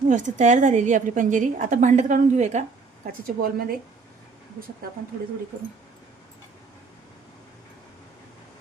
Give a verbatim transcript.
व्यवस्थित तयार झालेली आपली पंजेरी. आता भांड्यात काढून घेऊया का काचेच्या बॉलमध्ये. बघू शकता आपण थोडी थोडी करून.